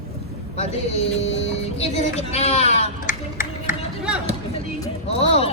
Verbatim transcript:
Balik. Idiritik na. Oo.